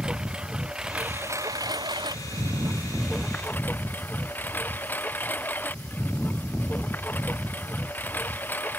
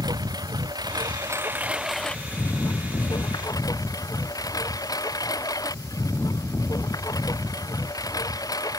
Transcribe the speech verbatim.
(no speech)